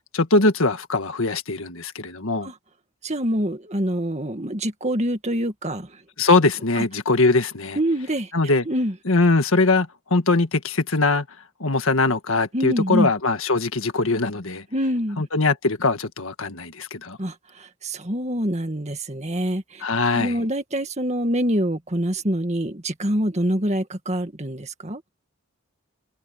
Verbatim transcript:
ちょっとずつは負荷は増やしているんですけれども。あ、じゃあもう、あの、ま、自己流というか。そうですね、あ、自己流ですね。うん、でなので、うん。うーん、それが本当に適切な重さなのかっうんていうところうん。は、まあ、正直自己流なので、うん。ほんとに合ってるかはちょっとわかんないですけど。あ、そうなんですね。あの、はい。だいたいそのメニューをこなすのに、時間はどのぐらいかかるんですか？